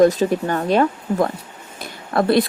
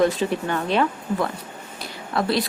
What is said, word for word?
Equals to कितना आ गया one. अब इस